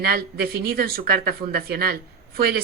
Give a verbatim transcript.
definido en su carta fundacional, fue el